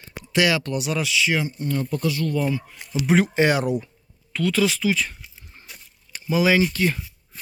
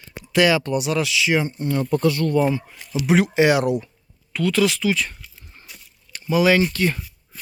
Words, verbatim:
тепла. Зараз ще покажу вам Blue Arrow. Тут ростуть маленькі